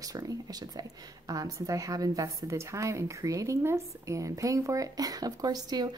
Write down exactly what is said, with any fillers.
for me, I should say, um, since I have invested the time in creating this and paying for it, of course, too.